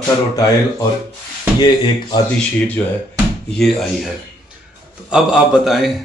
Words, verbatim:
और टाइल और ये एक आधी शीट जो है ये आई है। तो अब आप बताएं